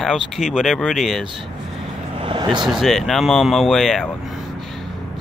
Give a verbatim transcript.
house key, whatever it is. This is it, and I'm on my way out.